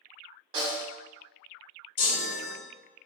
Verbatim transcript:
(no speech)